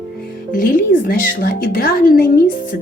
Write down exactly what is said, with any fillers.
Лілі знайшла ідеальне місце